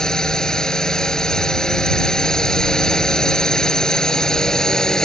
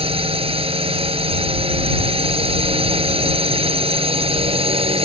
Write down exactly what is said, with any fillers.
(no speech)